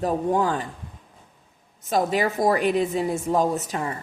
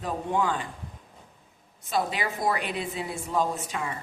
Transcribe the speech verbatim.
the one. So therefore, it is in its lowest term.